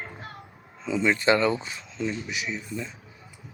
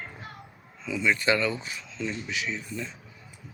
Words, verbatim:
আমের চারাও অনেক বেশি এখানে।